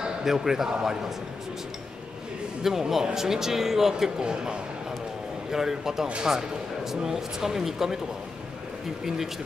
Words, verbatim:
出遅れた感はありますね。でもまあ初日は結構、まあ、あのやられるパターン多いですけど、はい、そのふつかめみっかめとかピンピンで来て